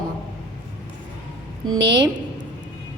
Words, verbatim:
Name